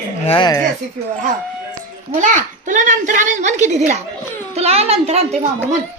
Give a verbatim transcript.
मुला तुला नंतर आणेल म्हण किती दिला तुला नंतर आणते मामा म्हण